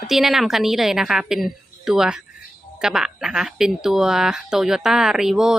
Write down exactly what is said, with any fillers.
ที่แนะนำคันนี้เลยนะคะเป็นตัวกระบะนะคะเป็นตัว Toyota Revo